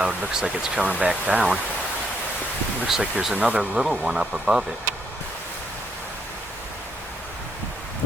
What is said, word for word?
It looks like it's coming back down. It looks like there's another little one up above it.